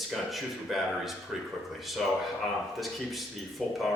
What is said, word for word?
it's going to chew through batteries pretty quickly. So um, this keeps the full power